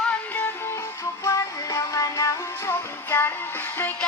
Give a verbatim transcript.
ดึกทุกวันแล้วมานั่งชมจันทร์ด้วย